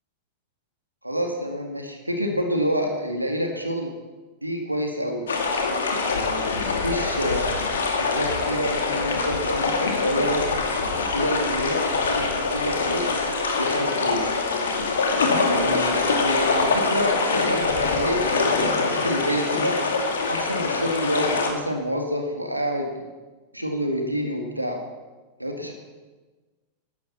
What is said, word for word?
خلاص تمام ماشي. فكرة برضو اللي هو يلاقي لك شغل، دي كويسة قوي. يعني مفيش حاجات اللي هو مثلا شغل ساعات قليلة، شغل كميات كتيرة قوي، بياخد فلوس. ففي كده حاجة كده رفاهية اللي هو تحس اللي هي ايه، أحسن من الشغل اللي هو أنت مثلا موظف وقاعد وشغل روتيني وبتاع. لو أنت شغال